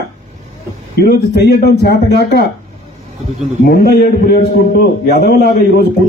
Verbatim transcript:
ఈరోజు చెయ్యటం చేతగాక ముండ ఏడుపు నేర్చుకుంటూ ఎదవలాగా ఈరోజు